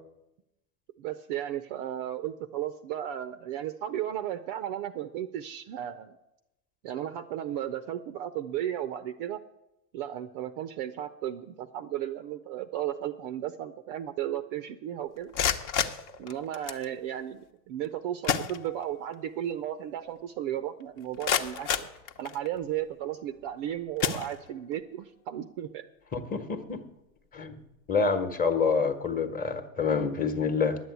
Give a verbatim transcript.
بس يعني فقلت خلاص بقى، يعني اصحابي وانا بقى فعلا انا ما كنتش، يعني انا حتى لما دخلت بقى طبيه وبعد كده، لا انت ما كانش هينفعك طب، انت الحمد لله ان انت غيرتها دخلت هندسه، انت فاهم هتقدر تمشي فيها وكده. انما يعني ان انت توصل لطب بقى وتعدي كل المراحل دي عشان توصل لجراح، لا الموضوع كان معاك. انا حاليا زهقت خلاص من التعليم وقاعد في البيت والحمد لله. لا يا عم، ان شاء الله كله يبقى تمام باذن الله.